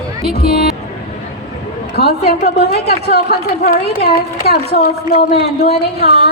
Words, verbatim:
ขอเสียงปรบมือให้กับโชว์ Contemporary Dance กับโชว์ Snowman ด้วยนะคะ